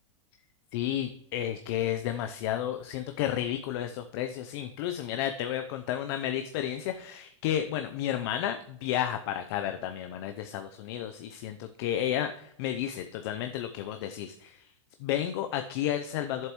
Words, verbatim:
Sí, es que es demasiado, siento que es ridículo estos precios. Sí, incluso, mira, te voy a contar una media experiencia que, bueno, mi hermana viaja para acá, ¿verdad? Mi hermana es de Estados Unidos y siento que ella me dice totalmente lo que vos decís. Vengo aquí a El Salvador